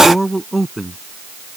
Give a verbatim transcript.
door will open